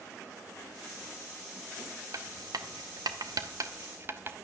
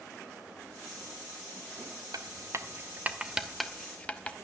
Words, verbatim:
(no speech)